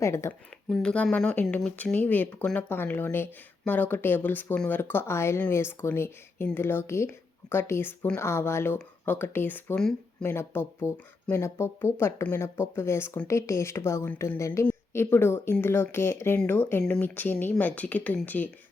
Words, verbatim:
పెడదాం. ముందుగా మనం ఎండుమిర్చిని వేపుకున్న పాన్లోనే మరొక టేబుల్ స్పూన్ వరకు ఆయిల్ని వేసుకొని ఇందులోకి ఒక టీ స్పూన్ ఆవాలు, ఒక టీ స్పూన్ మినప్పప్పు మినప్పప్పు పట్టు మినప్పప్పు వేసుకుంటే టేస్ట్ బాగుంటుందండి. ఇప్పుడు ఇందులోకే రెండు ఎండుమిర్చిని మజ్జికి తుంచి